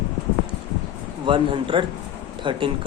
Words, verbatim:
one hundred thirteen